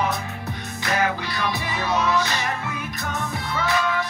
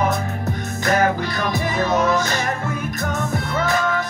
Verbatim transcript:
that we come across. That we come across.